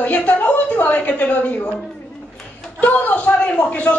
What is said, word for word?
Y esta es la última vez que te lo digo. Todos sabemos que sos